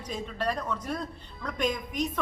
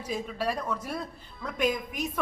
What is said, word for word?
ചെയ്തിട്ടുണ്ട്. അതായത് ഒറിജിനൽ നമ്മൾ ഫീസ്